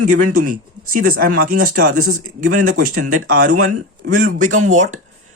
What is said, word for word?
given to me. See this, I'm marking a star. This is given in the question that R one will become what?